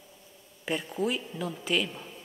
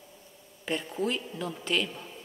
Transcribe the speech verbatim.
per cui non temo.